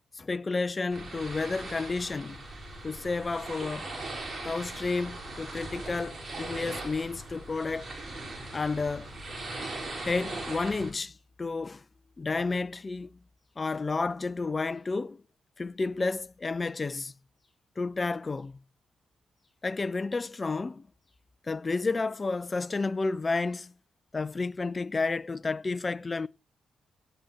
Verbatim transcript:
speculation to weather condition to save of uh, cow stream to critical U S means to product and uh, height one inch to diameter or larger to wine to fifty plus mhs to targo like a winter storm, the blizzard of uh, sustainable winds, the frequently guided to thirty-five kilometers